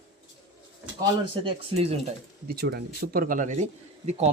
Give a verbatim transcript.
Callers అయితే exclusive ఉంటాయి. ఇది చూడండి సూపర్ కలర్, ఇది ఇది